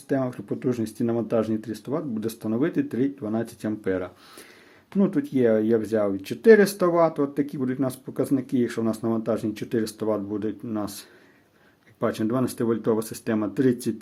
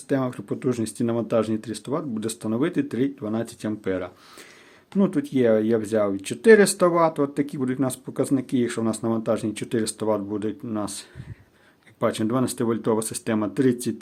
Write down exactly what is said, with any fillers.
Система при потужності навантаження триста ватт буде становити три дванадцять ампера. Ну, тут є, я взяв чотириста ватт, от такі будуть у нас показники. Якщо у нас навантаження чотириста ватт, буде у нас, як бачимо, дванадцятивольтова система тридцять